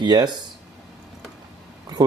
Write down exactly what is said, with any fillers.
Yes.